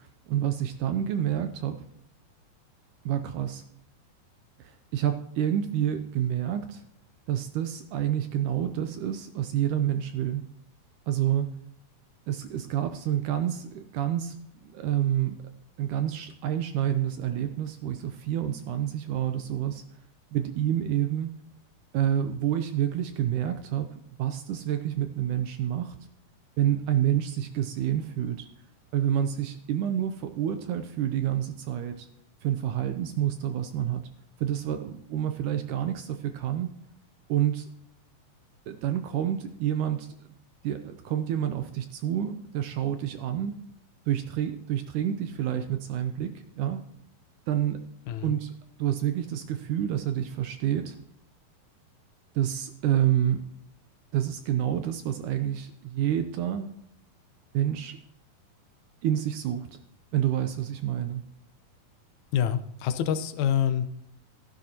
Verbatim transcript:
Und was ich dann gemerkt habe, war krass. Ich habe irgendwie gemerkt, dass das eigentlich genau das ist, was jeder Mensch will. Also es, es gab so ein ganz, ganz, ähm, ein ganz einschneidendes Erlebnis, wo ich so vierundzwanzig war oder sowas, mit ihm eben, äh, wo ich wirklich gemerkt habe, was das wirklich mit einem Menschen macht, wenn ein Mensch sich gesehen fühlt. Weil wenn man sich immer nur verurteilt fühlt die ganze Zeit für ein Verhaltensmuster, was man hat, für das, wo man vielleicht gar nichts dafür kann, und dann kommt jemand, die, kommt jemand auf dich zu, der schaut dich an, durchdringt, durchdringt dich vielleicht mit seinem Blick, ja, dann, mhm. und du hast wirklich das Gefühl, dass er dich versteht. Das, ähm, das ist genau das, was eigentlich jeder Mensch in sich sucht, wenn du weißt, was ich meine. Ja, hast du das äh,